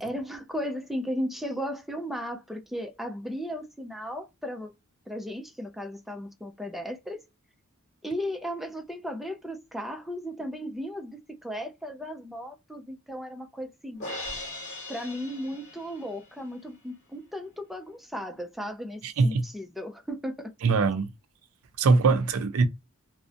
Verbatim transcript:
Era uma coisa assim que a gente chegou a filmar, porque abria o sinal para para gente, que no caso estávamos como pedestres, e ao mesmo tempo abria para os carros e também vinham as bicicletas, as motos, então era uma coisa assim, para mim muito louca, muito um tanto bagunçada, sabe, nesse sentido. Não. São quantos?